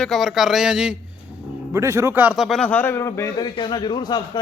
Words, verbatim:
Cover ਕਰ ਰਹੇ ਆ ਜੀ। ਵੀਡੀਓ ਸ਼ੁਰੂ ਕਰਤਾ ਪਹਿਲਾਂ ਸਾਰੇ ਵੀਰਾਂ ਨੂੰ ਬੇਨਤੀ ਹੈ ਕਿ ਚੈਨਲ ਜ਼ਰੂਰ ਸਬਸਕ੍ਰਾਈਬ